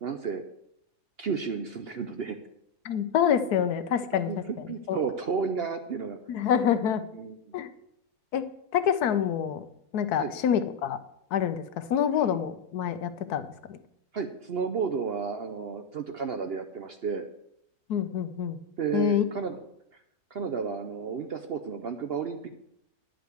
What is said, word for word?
なんせ九州に住んでるので、そうですよね。確かに確かに。そう、遠いなっていうのが。うん、え、たけさんもなんかはい、趣味とかあるんですか？スノーボードも前やってたんですかね？はい、スノーボードは、あの、ずっとカナダでやってまして、うんうんうん。えで、ー、カナダ、カナダは、あの、ウィンタースポーツのバンクーバーオリンピッ